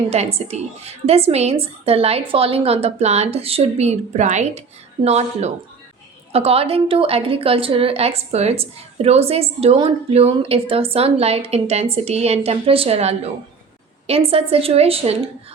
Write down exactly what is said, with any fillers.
intensity. This means the light falling on the plant should be bright, not low. According to agricultural experts, roses don't bloom if the sunlight intensity and temperature are low. In such situation,